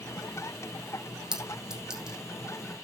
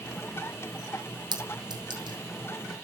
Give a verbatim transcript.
(no speech)